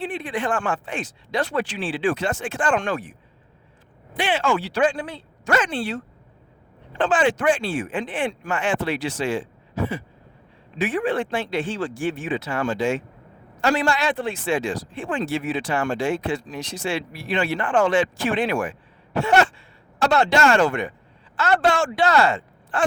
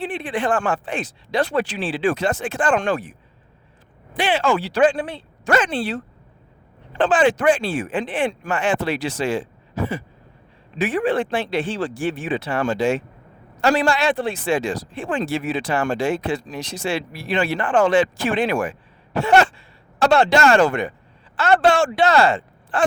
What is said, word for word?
You need to get the hell out of my face. That's what you need to do. Because I said, because I don't know you. Then, oh, you threatening me? Threatening you? Nobody threatening you. And then my athlete just said, do you really think that he would give you the time of day? I mean, my athlete said this. He wouldn't give you the time of day because she said, you know, you're not all that cute anyway. I about died over there. I about died.